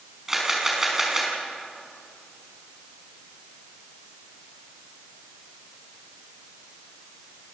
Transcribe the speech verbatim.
(no speech)